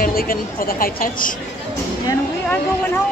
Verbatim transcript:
Leaving for the high touch. And we are going home.